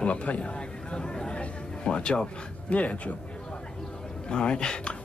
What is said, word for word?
Well, I'll pay you. What, a job? Yeah, a job. All right.